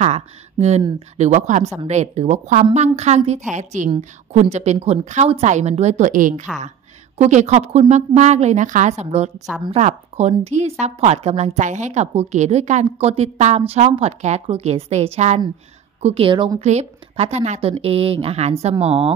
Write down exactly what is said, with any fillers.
ค่ะเงินหรือว่าความสำเร็จหรือว่าความมั่งคั่งที่แท้จริงคุณจะเป็นคนเข้าใจมันด้วยตัวเองค่ะครูเก๋ขอบคุณมากๆเลยนะคะสำหรับสำหรับคนที่ซัพพอร์ตกำลังใจให้กับครูเก๋ด้วยการกดติดตามช่องพอดแคสต์ครูเก๋สเตชันครูเก๋ลงคลิปพัฒนาตนเองอาหารสมอง